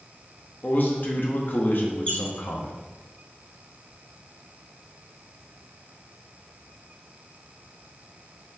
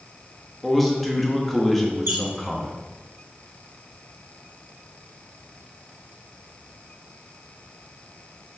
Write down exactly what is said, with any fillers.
Or was it due to a collision with some comet?